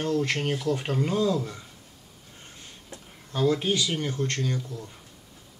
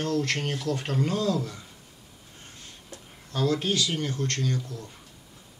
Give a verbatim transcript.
Учеников-то много, а вот истинных учеников